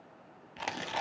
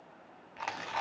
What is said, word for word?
(no speech)